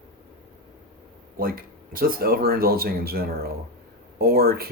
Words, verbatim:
like, just overindulging in general, or